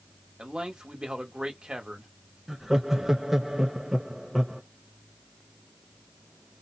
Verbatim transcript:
At length we beheld a great cavern.